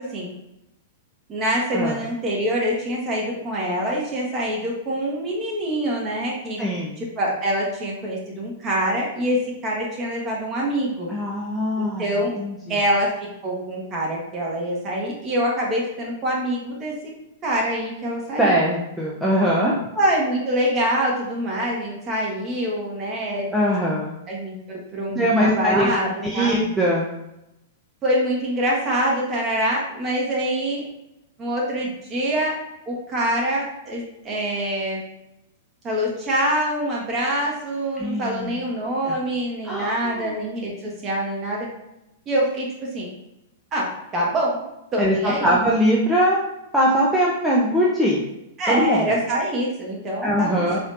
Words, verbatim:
Assim, na semana Hã. anterior eu tinha saído com ela e tinha saído com um menininho, né, que Sim. tipo ela tinha conhecido um cara e esse cara tinha levado um amigo. Ah, Então, entendi. ela ficou com o cara que ela ia sair e eu acabei ficando com o amigo desse cara aí que ela saiu. Certo, aham. Foi muito legal, tudo mais, a gente saiu, né, Aham. a gente foi para Foi uma uma experiência balada, tal. bonita. Foi muito engraçado, tarará, mas aí no outro dia o cara, eh, falou tchau, um abraço, não falou nem o Eita. nome, nem nada, nem rede social, nem nada. E eu fiquei tipo assim: "Ah, tá bom, tô Ele nem só aí". estava ali pra passar o tempo mesmo, curtir, todo É, mundo. era só isso, então estava Aham.